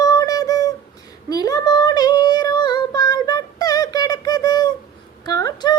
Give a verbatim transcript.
போனது நிலமோ நேரம் பால்பட்டு கிடக்குது காற்று